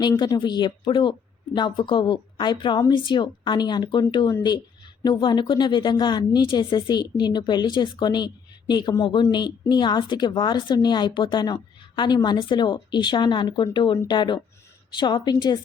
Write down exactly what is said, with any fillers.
ఇంకా నువ్వు ఎప్పుడూ నవ్వుకోవు, ఐ ప్రామిస్ యూ అని అనుకుంటూ ఉంది. నువ్వు అనుకున్న విధంగా అన్నీ చేసేసి నిన్ను పెళ్లి చేసుకొని నీకు మొగుణ్ణి, నీ ఆస్తికి వారసుని అయిపోతాను అని మనసులో ఇషాన్ అనుకుంటూ ఉంటాడు. షాపింగ్ చేసి